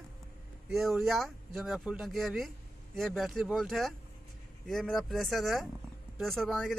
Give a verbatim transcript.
ये यूरिया जो मेरा फुल टंकी है अभी, ये बैटरी बोल्ट है, ये मेरा प्रेशर है। प्रेशर बनाने के लिए